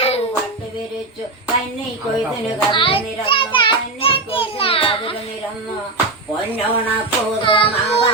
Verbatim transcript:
വട്ട് വിരിച്ചു കന്നി കൊയ്തിന് കതിര് നിരന്നു കന്നി കൊയ്തിന് കതിര് നിരന്നു പൊന്നോണ പൂതോ